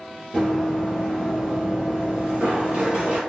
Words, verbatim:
(no speech)